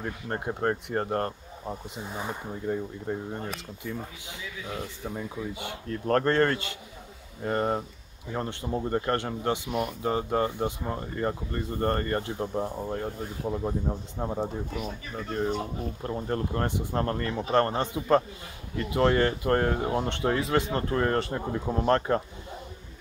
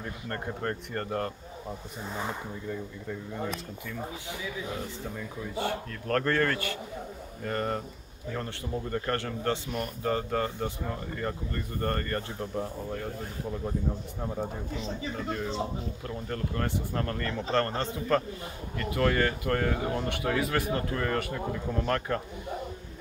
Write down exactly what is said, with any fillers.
Neka je projekcija da ako se ne nametnu igraju, igraju u juniorskom timu, Stamenković i Blagojević. I ono što mogu da kažem da smo, da, da, da smo jako blizu da i Adžibaba ovaj, odvedi pola godine ovdje s nama, radio, prvom, radio je u, u prvom delu prvenstva s nama, ali nije imao pravo nastupa i to je, to je ono što je izvesno. Tu je još nekoliko momaka